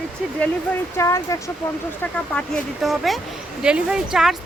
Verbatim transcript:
দিচ্ছি delivery charge একশো পঞ্চাশ টাকা পাঠিয়ে দিতে হবে। Delivery charge